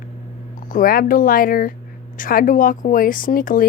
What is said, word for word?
grabbed a lighter, tried to walk away sneakily